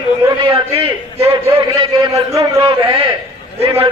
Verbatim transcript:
उंगलियां थी जो देखने के मजलूम लोग हैं।